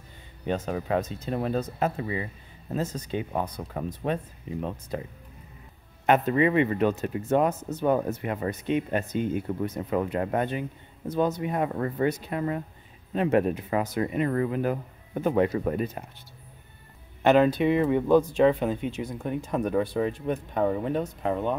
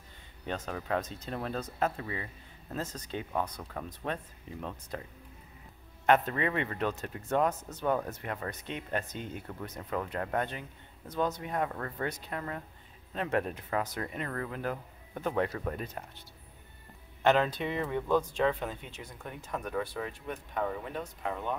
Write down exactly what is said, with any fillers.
We also have our privacy tinted windows at the rear, and this Escape also comes with remote start. At the rear we have our dual tip exhaust, as well as we have our Escape S E EcoBoost and four-wheel drive badging, as well as we have a reverse camera, an embedded defroster in a rear window with a wiper blade attached. At our interior we have loads of driver-friendly features, including tons of door storage with power windows, power locks,